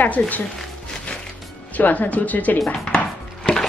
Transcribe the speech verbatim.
下次吃，吃晚上就吃这里吧。